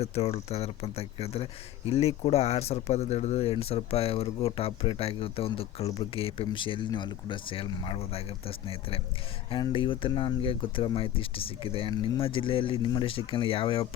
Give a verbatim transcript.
ತೊಗೊಳ್ತಾ ಇದ್ದಾರಪ್ಪ ಅಂತ ಕೇಳಿದ್ರೆ ಇಲ್ಲಿ ಕೂಡ ಆರು ಸಾವಿರ ರೂಪಾಯಿಂದ ಹಿಡಿದು ಎಂಟು ಸಾವಿರ ರೂಪಾಯಿವರೆಗೂ ಟಾಪ್ ರೇಟ್ ಆಗಿರುತ್ತೆ. ಒಂದು ಕಲಬುರಗಿ ಎ ಪಿ ಎಮ್ ಸಿಯಲ್ಲಿ ನೀವು ಅಲ್ಲಿ ಕೂಡ ಸೇಲ್ ಮಾಡ್ಬೋದಾಗಿರುತ್ತೆ ಸ್ನೇಹಿತರೆ. ಆ್ಯಂಡ್ ಇವತ್ತಿನ ನನಗೆ ಗೊತ್ತಿರೋ ಮಾಹಿತಿ ಇಷ್ಟು ಸಿಕ್ಕಿದೆ. ಆ್ಯಂಡ್ ನಿಮ್ಮ ಜಿಲ್ಲೆಯಲ್ಲಿ ನಿಮ್ಮ ಡಿಸ್ಟ್ರಿಕ್ಕಿನಲ್ಲಿ ಯಾವ ಯಾವ